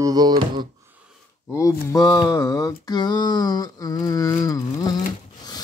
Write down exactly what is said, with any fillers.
Oh my God.